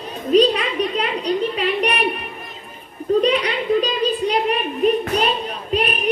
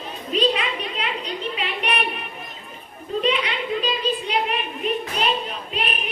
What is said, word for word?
We have become independent. Today and today we celebrate this day.